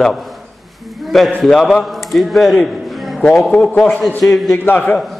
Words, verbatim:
pet hljaba i dve ribe. Koliko u košnici dignaša?